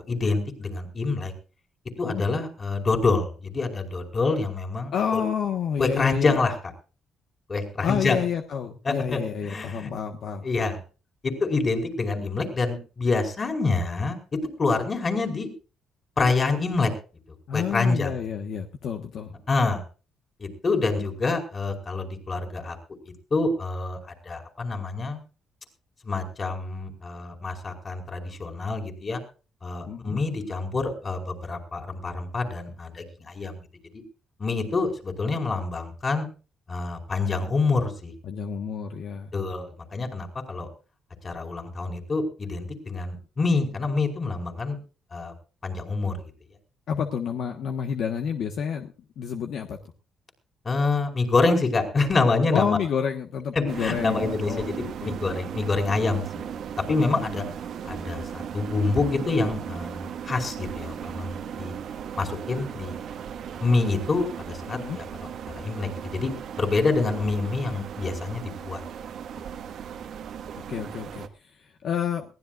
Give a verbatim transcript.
identik dengan Imlek itu adalah, eee, dodol. Jadi ada dodol yang memang kue Oh, kue iya iya keranjang iya. lah, Kak. Kue Oh, iya keranjang. iya, tahu. Iya iya iya iya, paham paham paham. Iya, itu identik dengan Imlek dan biasanya itu keluarnya hanya di perayaan Imlek gitu, kue Ah, iya keranjang. iya iya, betul betul. Heeh, itu dan juga, eee, kalau di keluarga aku itu, eee, ada apa namanya, semacam, eee, masakan tradisional gitu ya, eee, Mhm. mie dicampur, eee, beberapa rempah-rempah dan, eee, daging ayam gitu. Jadi mie itu sebetulnya melambangkan, eee, panjang umur sih. Panjang umur, ya. Betul, makanya kenapa kalau acara ulang tahun itu identik dengan mie, karena mie itu melambangkan, eee, panjang umur gitu ya. Apa tuh nama nama hidangannya biasanya disebutnya apa tuh? Eee, mie goreng sih, Kak, namanya Oh, nama mie goreng, tetep mie nama goreng, Indonesia jadi oh. mie goreng mie goreng ayam sih. Tapi memang ada ada satu bumbu gitu yang, eee, khas gitu ya, memang dimasukin di mie itu pada saat Mhm. ya kalau acara Imlek gitu. Jadi berbeda dengan mie-mie yang biasanya dibuat. Oke oke oke. Eee